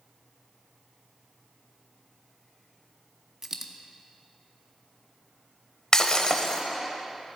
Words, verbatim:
(no speech)